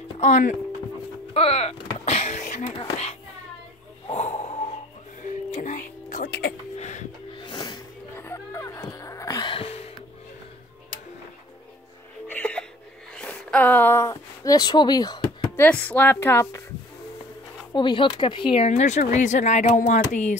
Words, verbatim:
on. Uh, can I not? Can I click it? Uh, this will be, this laptop will be hooked up here, and there's a reason I don't want these